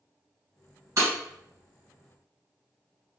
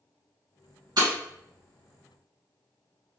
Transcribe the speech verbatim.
(no speech)